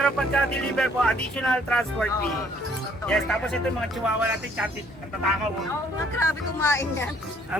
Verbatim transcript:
Pero pagka-deliver po, additional transport fee. Oh, yes, tapos ito yung mga chihuahua natin, chatit, natatakaw po. Oo, oh, grabe kumain yan.